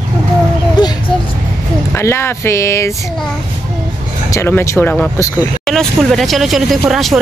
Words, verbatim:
अल्लाह हाफिज। चलो मैं छोड़ा हूँ आपको स्कूल। चलो स्कूल बेटा, चलो चलो, देखो रश हो